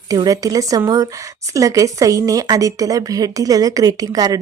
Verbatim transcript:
तेवढ्यात तिला समोर लगेच सईने आदित्यला भेट दिलेलं ग्रीटिंग कार्ड